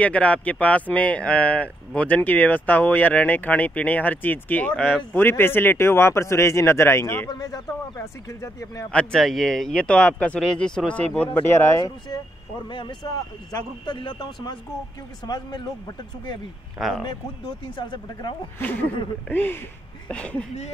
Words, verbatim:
अगर आपके पास में भोजन की व्यवस्था हो या रहने खाने पीने हर चीज की पूरी फैसिलिटी हो, वहाँ पर सुरेश जी नजर आएंगे। पर मैं जाता हूँ वहाँ पे ऐसी खिल जाती है अपने आप। अच्छा, ये ये तो आपका सुरेश जी शुरू से ही बहुत बढ़िया रहा है और मैं हमेशा जागरूकता दिलाता हूँ समाज को, क्योंकि समाज में लोग भटक चुके हैं अभी। मैं खुद दो तीन साल से भटक रहा हूँ।